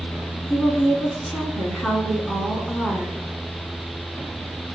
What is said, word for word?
He will be able to show her how we all are.